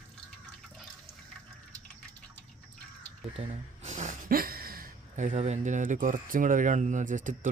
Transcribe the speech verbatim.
അതിൽ കുറച്ചും കൂടെ വീഴുണ്ടെന്ന് ജസ്റ്റ്